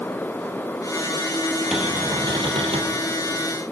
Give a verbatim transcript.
(no speech)